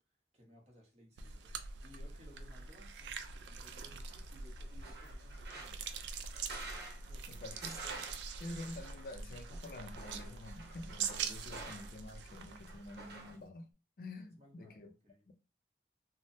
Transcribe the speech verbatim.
che mi va a passare silenzioso. Io che lo vedo addosso, perfetto. Io che stanno in base, sono tutto l'anno, perché